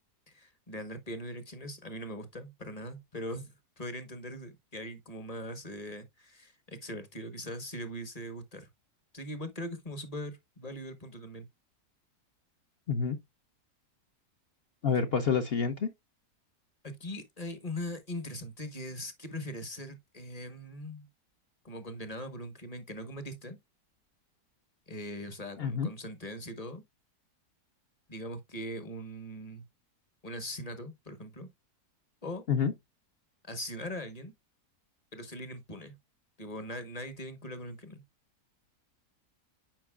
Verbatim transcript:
de andar pidiendo direcciones, a mí no me gusta para nada, pero podría entender que alguien como más eh, extrovertido quizás sí le pudiese gustar. Así que igual creo que es como súper válido el punto también. Ujú. A ver, pasa a la siguiente. Aquí hay una interesante que es, ¿qué prefieres ser em, como condenado por un crimen que no cometiste? Eh, o sea, con, Ujú. con sentencia y todo. Digamos que un, un asesinato, por ejemplo. O Ujú. asesinar a alguien, pero salir impune. Tipo, na- nadie te vincula con el crimen.